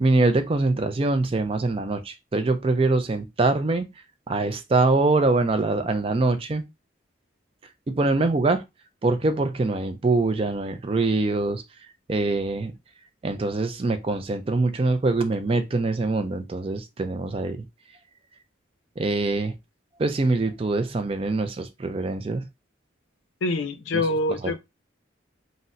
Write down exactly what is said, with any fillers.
Mi nivel de concentración se ve más en la noche. Entonces yo prefiero sentarme a esta hora, bueno, a la, en la noche y ponerme a jugar. ¿Por qué? Porque no hay bulla, no hay ruidos. eh, entonces me concentro mucho en el juego y me meto en ese mundo. Entonces tenemos ahí eh, pues similitudes también en nuestras preferencias, Sí, nuestros yo, yo, pasar.